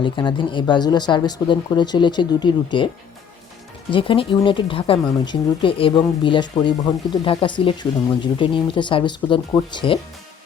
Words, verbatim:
মালিকানাধীন এই বাসগুলো সার্ভিস প্রদান করে চলেছে দুটি রুটে, যেখানে ইউনাইটেড ঢাকা ময়মনসিংহ রুটে এবং বিলাস পরিবহন কিন্তু ঢাকা সিলেট সুনামগঞ্জ রুটে নিয়মিত সার্ভিস প্রদান করছে।